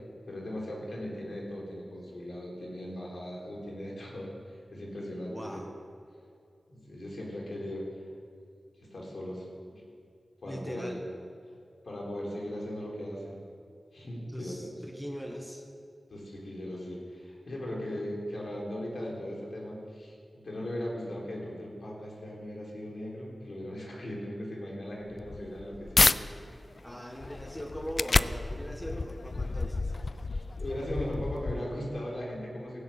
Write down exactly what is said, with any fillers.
pero es demasiado pequeño y tiene de todo, tiene consulado, tiene embajada, uh, tiene de todo. Es impresionante. Wow, Sí, ellos siempre han querido estar solos para poder, literal, para poder seguir haciendo lo que hacen. tus Fíjate, triquiñuelas. los chiquilleros, sí. Oye, pero que, que hablando ahorita de todo este tema, ¿te no le hubiera gustado que de pronto el Papa este año hubiera sido negro? Que lo hubieran escogido negro, se imagina la gente cómo se hubiera enloquecido. Ay, hubiera sido como, hubiera sido el mejor papá entonces. Hubiera sido mejor Papa, me hubiera gustado la gente cómo se